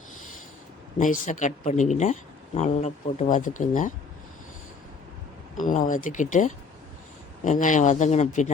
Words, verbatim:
நைஸாக கட் பண்ணிக்கிட்டு நல்லா போட்டு வதக்குங்க. நல்லா வதக்கிட்டு வெங்காயம் வதங்கின பின்னாடி